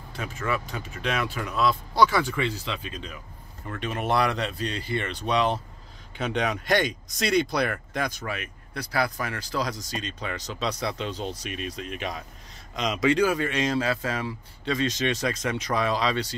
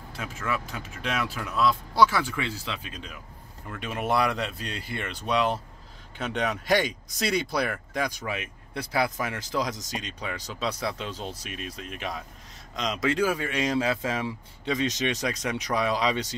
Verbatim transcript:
temperature up, temperature down, turn it off, all kinds of crazy stuff you can do. And we're doing a lot of that via here as well. Come down, hey, C D player, that's right. This Pathfinder still has a C D player, so bust out those old C Ds that you got. Uh, but you do have your A M, F M, you have your Sirius X M trial, obviously